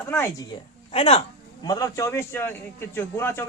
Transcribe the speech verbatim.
कितना आई जी है ना, मतलब चौबीस गुना चौबीस